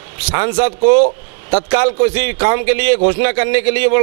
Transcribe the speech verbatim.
सांसद को तत्काल किसी काम के लिए घोषणा करने के लिए